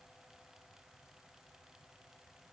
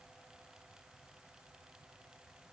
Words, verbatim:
(no speech)